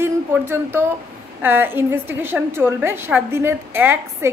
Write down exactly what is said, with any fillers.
দিন পর্যন্ত ইনভেস্টিগেশন চলবে। সাত দিনের এক